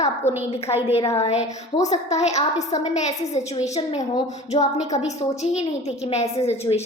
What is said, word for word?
आपको नहीं दिखाई दे रहा है। हो सकता है आप इस समय में ऐसी सिचुएशन में हो जो आपने कभी सोची ही नहीं थी कि मैं ऐसी सिचुएशन